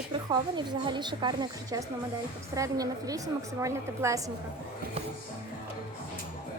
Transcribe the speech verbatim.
Прихований, взагалі шикарна, якщо чесно, моделька. Всередині на флісі максимально теплесенька.